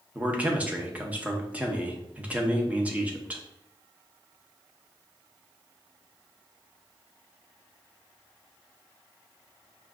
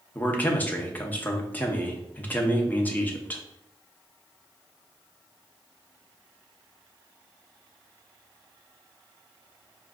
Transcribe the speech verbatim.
The word chemistry comes from chemi, and chemi means Egypt.